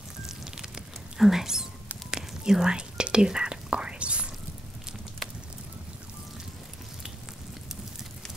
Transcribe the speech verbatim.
Unless you like to do that, of course.